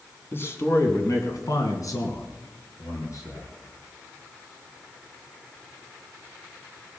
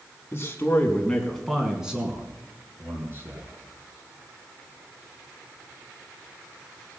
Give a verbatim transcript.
This story would make a fine song, one must say.